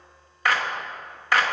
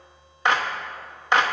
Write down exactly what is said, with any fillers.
(no speech)